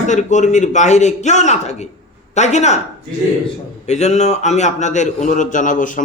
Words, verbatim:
ডাক্তারি কর্মীর বাহিরে কেউ না থাকে, তাই কি না? এই জন্য আমি আপনাদের অনুরোধ জানাবো।